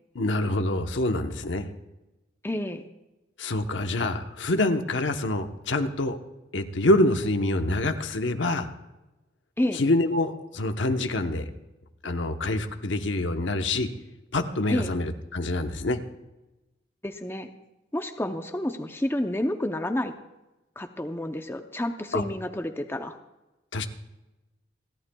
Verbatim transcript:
なるほど、そうなんですね。ええ。そうか、じゃあ、普段からその、ちゃんと、えっと、夜の睡眠を長くすれば、ええ。昼寝もその短時間で、あの、回復できるようになるし、パッと目が覚めええ。るって感じなんですね。ですね。もしくはもうそもそも昼眠くならないかと思うんですよ。ちゃんと睡眠があ、取れてたら。たし